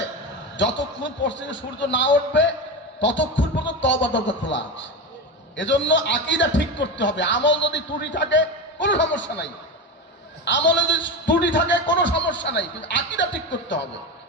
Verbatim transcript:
যতক্ষণ পশ্চিমে সূর্য না উঠবে ততক্ষণ পর্যন্ত তওবা দরজা খোলা আছে। এজন্য আকীদা ঠিক করতে হবে। আমল যদি ত্রুটি থাকে কোনো সমস্যা নাই, আমলে যদি ত্রুটি থাকে কোনো সমস্যা নাই, কিন্তু আকীদা ঠিক করতে হবে।